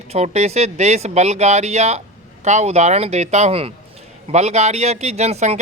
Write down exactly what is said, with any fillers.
छोटे से देश बल्गारिया का उदाहरण देता हूँ। बल्गारिया की जनसंख्या